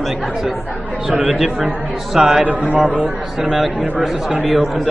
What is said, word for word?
It's a sort of a different side of the Marvel Cinematic Universe that's going to be opened up.